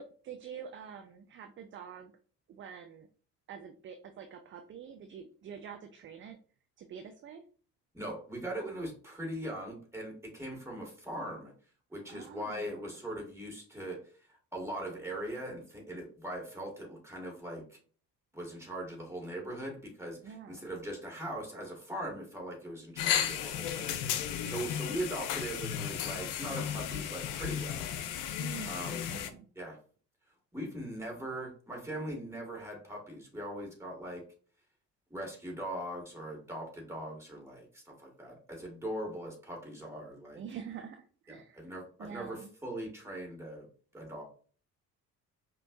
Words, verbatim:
Did you um have the dog when as a bit as like a puppy? Did you did you have to train it to be this way? No, we got it when it was pretty young, and it came from a farm, which is why it was sort of used to a lot of area, and, th- and it, why it felt it kind of like was in charge of the whole neighborhood, because yeah. instead of just a house, as a farm, it felt like it was in charge of the whole neighborhood. So, so we adopted it when it was like, not a puppy, but pretty young. Um, yeah. We've never, my family never had puppies. We always got like rescue dogs or adopted dogs or like stuff like that. As adorable as puppies are, like, yeah, yeah I've never, I've yeah. never fully trained a, a dog.